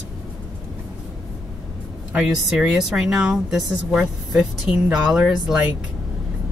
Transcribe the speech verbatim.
Are you serious right now? This is worth fifteen dollars. Like,